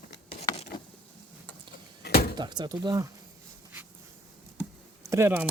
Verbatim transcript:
Так, це туди. Три рами